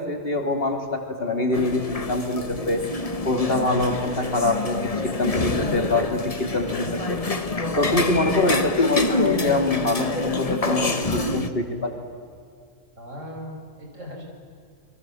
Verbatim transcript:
যে ও মানুষ লাগতেছে না, নিজে নিজে সিদ্ধান্ত নিতেছে কোনটা ভালো কোনটা খারাপ সিদ্ধান্ত নিতেছে, রাজনৈতিক সিদ্ধান্ত নিতেছে। তো তুমি কি মনে করো এটা কি মিডিয়া মানুষ দিতে পারে?